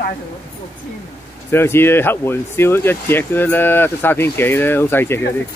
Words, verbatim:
大成六千。上次黑門燒一隻嘅啦，都三千幾啦，好細隻嘅啲。